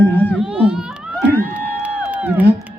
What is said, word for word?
หาเสียงออกนะครับ